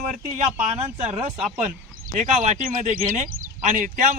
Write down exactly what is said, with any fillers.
वरती या पानांचा रस आपण एका वाटीमध्ये घेणे आणि त्या